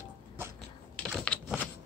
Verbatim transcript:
(no speech)